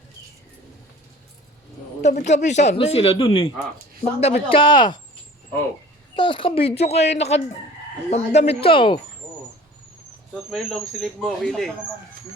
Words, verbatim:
Damit ka, Bisan. Ano sila dun eh? Magdamit ka. Oh. Tapos ka-video kayo, naka... Magdamit ka oh. Suot mo yung long sleeve mo, Willie.